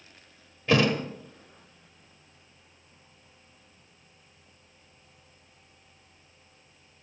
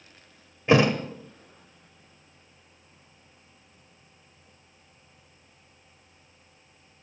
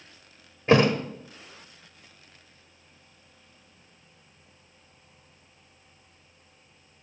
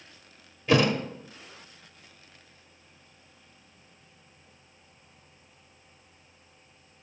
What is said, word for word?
(no speech)